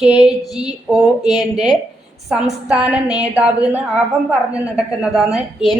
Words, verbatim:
K G O എൻ്റെ സംസ്ഥാന നേതാവ് എന്ന് അവൻ പറഞ്ഞു നടക്കുന്നതാണ്.